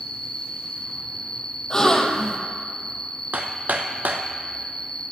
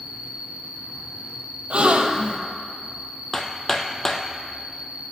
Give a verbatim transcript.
(no speech)